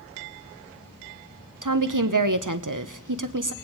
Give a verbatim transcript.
Tom became very attentive. He took me